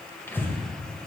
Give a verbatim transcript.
(no speech)